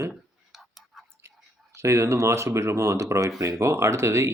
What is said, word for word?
So இது வந்து master பெட்ரூமாக வந்து ப்ரொவைட் பண்ணியிருக்கோம். அடுத்தது